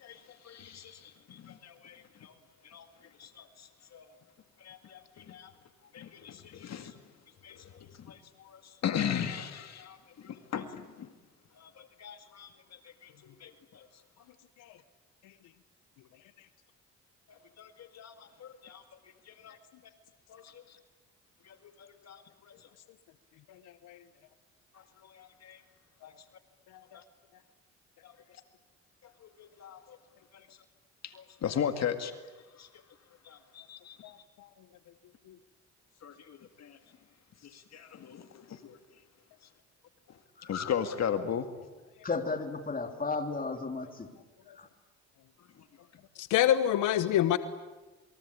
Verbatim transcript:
He's been that way, you know, much early on the game. I expect that. Got to do a good job of preventing some. That's one catch. Starting with the fans, the Scatterboo short game. Let's go, Scatterboo. Except I didn't put out five yards on my ticket. Scatterboo reminds me of Mike.